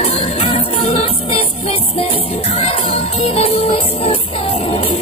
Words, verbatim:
Lost this Christmas, I won't even wish for snow.